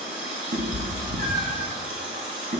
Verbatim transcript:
(no speech)